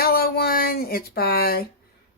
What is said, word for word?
yellow one, it's by